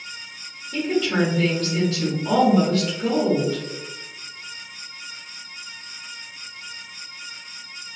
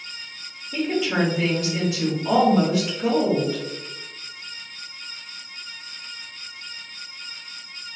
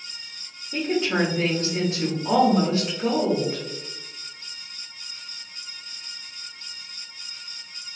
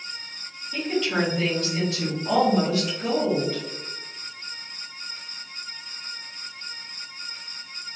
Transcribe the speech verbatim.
He can turn things into almost gold.